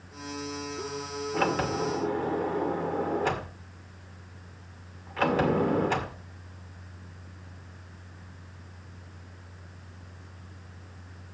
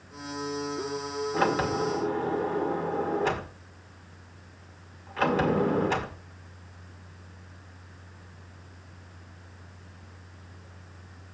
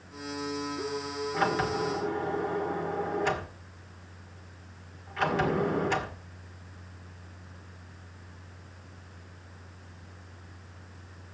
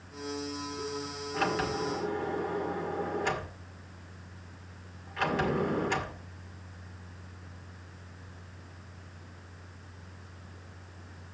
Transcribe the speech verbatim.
(no speech)